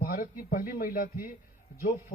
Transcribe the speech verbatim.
भारत की पहली महिला थी जो